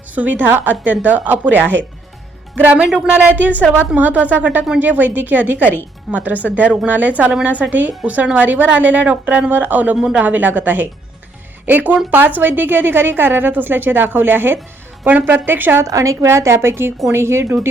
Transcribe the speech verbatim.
सुविधा अत्यंत अपुऱ्या आहेत. ग्रामीण रुग्णालयातील सर्वात महत्त्वाचा घटक म्हणजे वैद्यकीय अधिकारी. मात्र सध्या रुग्णालय चालवण्यासाठी उसणवारीवर आलेल्या डॉक्टरांवर अवलंबून राहावे लागत आहे. एकूण पाच वैद्यकीय अधिकारी कार्यरत असल्याचे दाखवले आहेत, पण प्रत्यक्षात अनेक वेळा त्यापैकी कोणीही ड्युटी